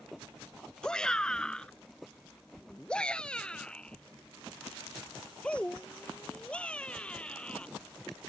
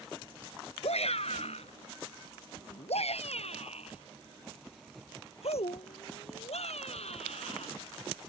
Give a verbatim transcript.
(no speech)